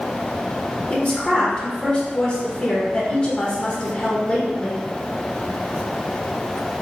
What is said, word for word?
It was Kraft who first voiced the fear that each of us must have held latently.